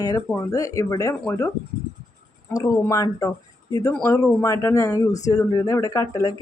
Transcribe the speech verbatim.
നേരെ പോകുന്നത് ഇവിടെ ഒരു റൂമാണ് കേട്ടോ. ഇതും ഒരു റൂമായിട്ടാണ് ഞങ്ങൾ യൂസ് ചെയ്തുകൊണ്ടിരുന്നത്. ഇവിടെ കട്ടിലൊക്കെ